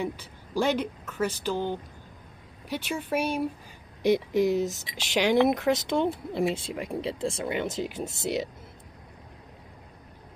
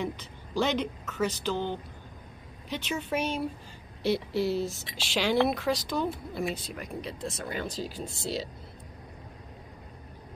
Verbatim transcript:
lead crystal picture frame. It is Shannon crystal. Let me see if I can get this around so you can see it.